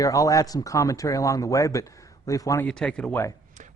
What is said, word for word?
I'll add some commentary along the way, but Leif, why don't you take it away?